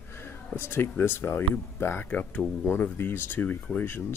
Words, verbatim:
Let's take this value back up to one of these two equations.